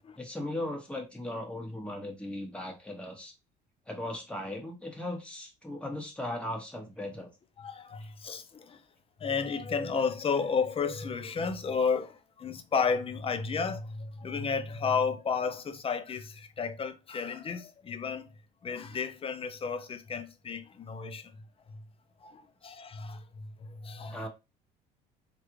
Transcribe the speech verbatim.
It's a mirror reflecting our own humanity back at us across time. It helps to understand ourselves better. And it can also offer solutions or inspire new ideas, looking at how past societies tackle challenges, even with different resources, can speak innovation. Uh,